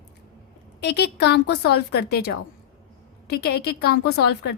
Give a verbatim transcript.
एक एक काम को सॉल्व करते जाओ, ठीक है, एक एक काम को सॉल्व करते